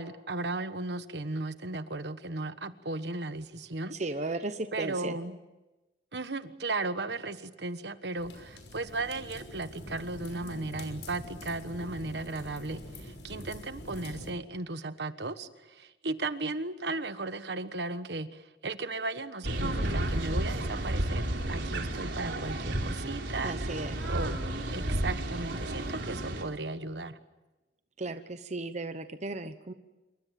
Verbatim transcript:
habrá algunos que no estén de acuerdo, que no apoyen la decisión, Sí, va a haber resistencia. pero ujú, claro, va a haber resistencia, pero pues va de ahí el platicarlo de una manera empática, de una manera agradable, que intenten ponerse en tus zapatos y también a lo mejor dejar en claro en que el que me vaya no significa que me voy a desaparecer. Aquí estoy para cualquier cosita Así es. o exactamente, siento que eso podría ayudar. Claro que sí, de verdad que te agradezco